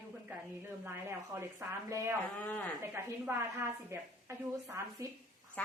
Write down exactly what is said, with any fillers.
อายุเพิ่นก็นี่เริ่มหลายแล้วเข้าเลขสามแล้วแต่ก็เห็นว่าถ้าสิแบบอายุสามสิบ